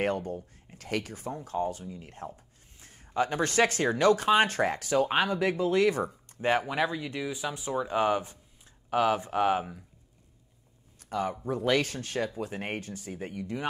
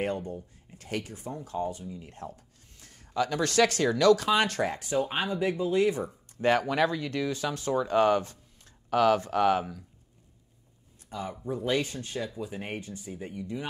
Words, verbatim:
available and take your phone calls when you need help. Uh, number six here, no contract. So I'm a big believer that whenever you do some sort of, of um, uh, relationship with an agency, that you do not